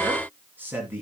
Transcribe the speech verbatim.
said the